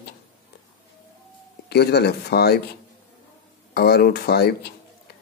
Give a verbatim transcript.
কি হচ্ছে তাহলে ফাইভ আবার রুট ফাইভ